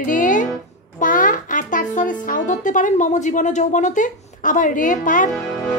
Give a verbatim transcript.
রে পা আর তার সরে সাউ ধরতে পারেন মম জীবন যৌবনতে, আবার রে পা